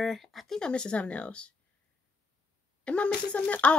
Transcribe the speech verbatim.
I think I'm missing something else. Am I missing something else? Oh,